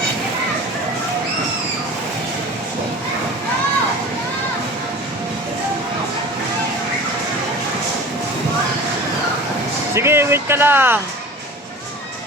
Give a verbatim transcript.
Sige, wait ka lang.